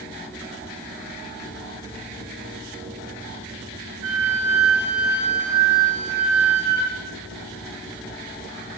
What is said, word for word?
(no speech)